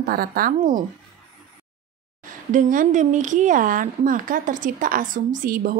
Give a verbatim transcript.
para tamu. Dengan demikian, maka tercipta asumsi bahwa